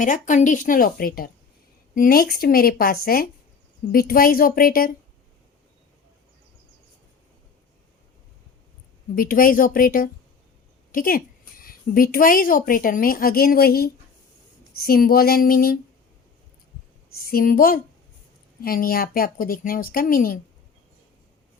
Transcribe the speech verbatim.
मेरा conditional operator. Next मेरे पास है बिटवाइज ऑपरेटर। बिटवाइज ऑपरेटर, ठीक है। बिटवाइज ऑपरेटर में अगेन वही symbol and meaning, symbol and यहाँ पे आपको देखना है उसका मीनिंग।